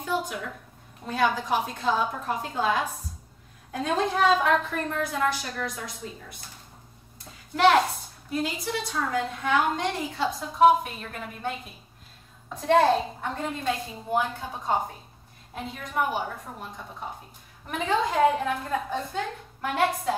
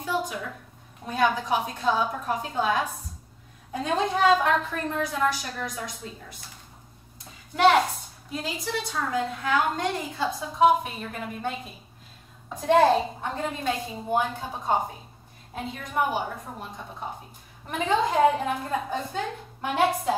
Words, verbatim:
filter. We have the coffee cup or coffee glass. And then we have our creamers and our sugars, our sweeteners. Next, you need to determine how many cups of coffee you're going to be making. Today, I'm going to be making one cup of coffee. And here's my water for one cup of coffee. I'm going to go ahead and I'm going to open my next step.